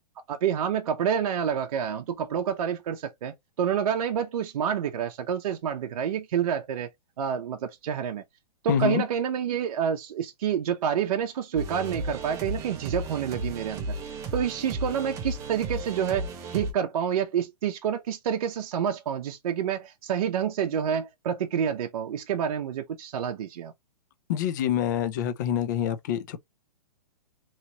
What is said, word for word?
अभी हाँ, मैं कपड़े नया लगा के आया हूँ, तो कपड़ों का तारीफ़ कर सकते हैं। तो उन्होंने कहा, "नहीं भाई तू स्मार्ट दिख रहा है, शक्ल से स्मार्ट दिख रहा है, ये खिल रहा है तेरे अ, मतलब चेहरे में।" तो हुँ, कहीं न हुँ। कहीं ना मैं ये अ, स इसकी जो तारीफ़ है ना, इसको स्वीकार नहीं कर पाया, कहीं न कहीं झिझक होने लगी मेरे अंदर। तो इस चीज़ को ना मैं किस तरीके से जो है ठीक कर पाऊँ या इस चीज़ को ना किस तरीके से समझ पाऊँ, जिसपे कि मैं सही ढंग से जो है प्रतिक्रिया दे पाऊँ? इसके बारे में मुझे कुछ सलाह दीजिए आप। जी, जी, मैं जो है कहीं न कहीं आपकी जो